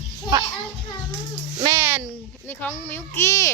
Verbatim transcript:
แม่นนี่ของมิวกี้